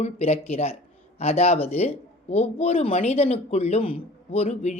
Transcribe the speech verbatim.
பிறக்கிறார். அதாவது ஒவ்வொரு மனிதனுக்குள்ளும் ஒரு விழி